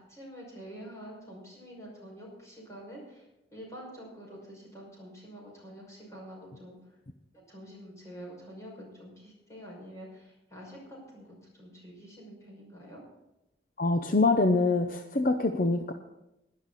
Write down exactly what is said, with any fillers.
아침을 제외한 점심이나 저녁 시간은 일반적으로 드시던 점심하고 저녁 시간하고 좀 점심 제외하고 저녁은 좀 비슷해요? 아니면 야식 같은 것도 좀 즐기시는 편인가요? 어, 주말에는 생각해 보니까